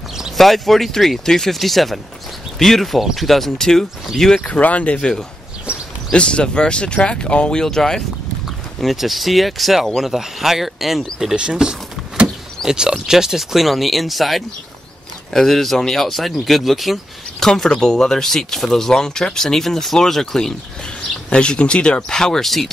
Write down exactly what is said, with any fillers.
five forty-three, three fifty-seven. Beautiful two thousand two Buick Rendezvous. This is a Versatrack all-wheel drive, and it's a C X L, one of the higher-end editions. It's just as clean on the inside as it is on the outside, and good-looking. Comfortable leather seats for those long trips, and even the floors are clean. As you can see, there are power seats